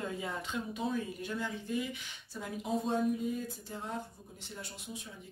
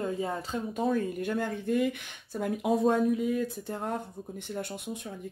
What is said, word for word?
euh, il y a très longtemps et il n'est jamais arrivé. Ça m'a mis envoi annulé, et cetera. Enfin, vous connaissez la chanson sur AliExpress.